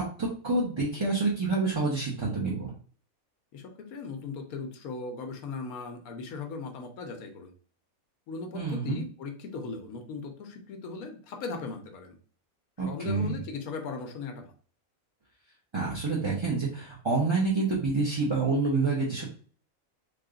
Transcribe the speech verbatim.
পার্থক্য দেখে আসলে কিভাবে সহজে সিদ্ধান্ত নিব? এসব ক্ষেত্রে নতুন তথ্যের উৎস, গবেষণার মান আর বিশেষজ্ঞের মতামতটা যাচাই করুন। পুরনো হুম, পদ্ধতি হুম। পরীক্ষিত হলেও নতুন তথ্য স্বীকৃত হলে ধাপে ধাপে মানতে পারেন। ওকে। সন্দেহ হলে চিকিৎসকের পরামর্শ নেওয়াটা ভালো। না আসলে দেখেন যে অনলাইনে কিন্তু বিদেশি বা অন্য বিভাগের যেসব